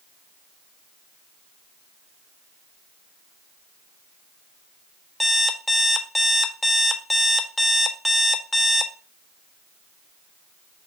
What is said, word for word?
(no speech)